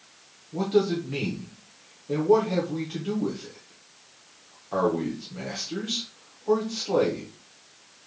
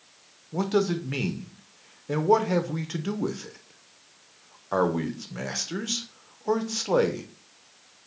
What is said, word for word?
What does it mean, and what have we to do with it? Are we its masters or its slaves?